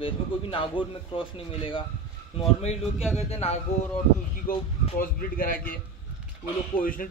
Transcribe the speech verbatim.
इसमें कोई भी नागौर में क्रॉस नहीं मिलेगा। नॉर्मली लोग क्या करते हैं, नागौर और तुर्की को क्रॉस ब्रीड करा के वो लोग पोजिशनल